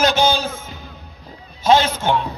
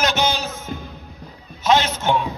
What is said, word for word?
Levels High School.